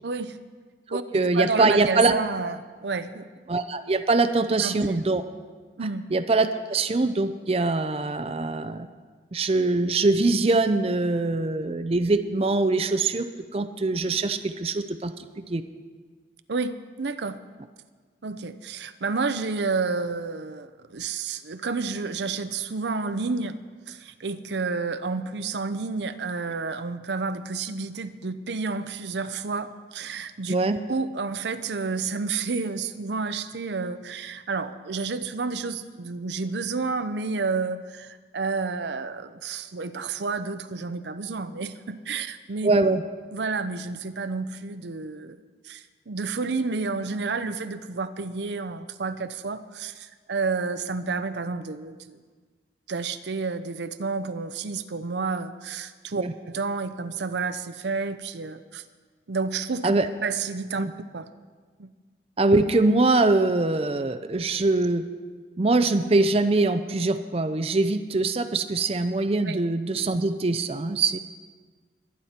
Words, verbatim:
Oui. Oui, Donc oui, heu, tu il y vas a dans le pas il y a pas la magasin, heu, ouais. voilà, il y a pas la tentation OK. donc il y a Mmh. pas la tentation donc il y a je je visionne, heu, les vêtements ou les chaussures que quand, heu, je cherche quelque chose de particulier. Oui, d'accord. OK. Bah, moi, j'ai, heu, s comme je j'achète souvent en ligne et qu'en plus en ligne, heu, on peut avoir des possibilités de payer en plusieurs fois. Du Ouais. coup, en fait, heu, ça me fait, heu, souvent acheter, heu alors j'achète souvent des choses dont j'ai besoin, mais heu heu, et parfois d'autres j'en ai pas besoin, mais mais Ouais, ouais. voilà, mais je ne fais pas non plus de de folie, mais en général, le fait de pouvoir payer en trois-quatre fois, heu, ça me permet, par exemple, de de d'acheter, heu, des vêtements pour mon fils, pour moi, tout en même temps et comme ça, voilà, c'est fait et puis, heu, donc je trouve que Ah beh ça facilite un peu, quoi. Mmh. Ah oui, que moi, heu, je moi, je ne paye jamais en plusieurs fois, oui. J'évite ça parce que c'est un moyen Oui. de de s'endetter ça, hein, c'est